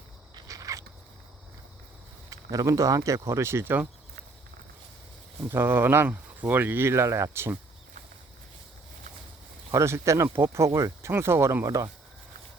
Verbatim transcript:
여러분도 함께 걸으시죠. 선선한 구월 이일 날 아침. 걸으실 때는 보폭을 청소 걸음으로